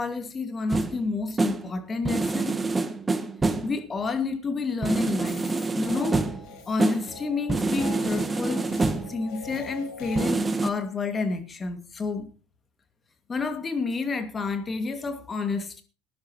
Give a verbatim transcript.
Policy is one of the most important lessons we all need to be learning life. You know, honesty means being truthful, sincere, and fair in our word and action. So, one of the main advantages of honesty